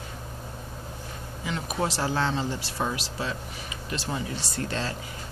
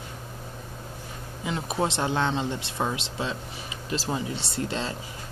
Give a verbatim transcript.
And of course I line my lips first, but just wanted you to see that.